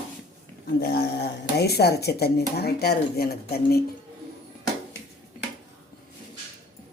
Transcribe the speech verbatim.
அந்த ரைஸ் அரைச்ச தண்ணி தான் கரெக்டாக இருக்குது எனக்கு தண்ணி.